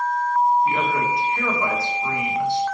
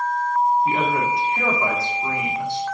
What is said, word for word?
The other terrified screams.